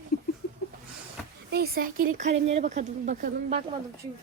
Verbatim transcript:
Neyse gelin kalemlere bakalım bakalım. Bakmadım çünkü.